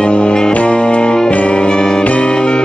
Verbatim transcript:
(no speech)